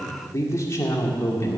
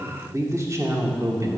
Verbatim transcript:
Leave this channel open.